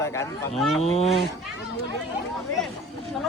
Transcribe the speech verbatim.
กันอืม